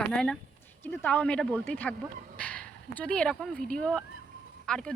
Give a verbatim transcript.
হয় না, কিন্তু তাও আমি এটা বলতেই থাকবো। যদি এরকম ভিডিও আর কেউ